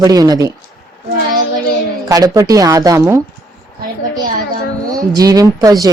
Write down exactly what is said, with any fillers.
బడి ఉన్నది కడపటి ఆదాము జీవింపజే